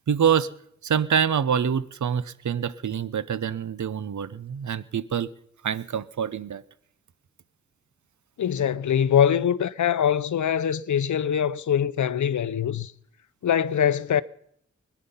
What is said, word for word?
because sometimes a Bollywood song explain the feeling better than their own word, and people find comfort in that. Exactly. Bollywood ha also has a special way of showing family values like respect